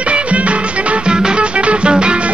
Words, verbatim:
(no speech)